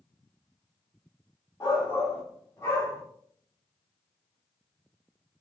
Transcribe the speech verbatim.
(no speech)